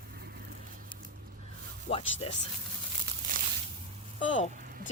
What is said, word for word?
Watch this. Oh,